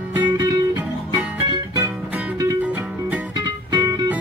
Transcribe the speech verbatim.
(no speech)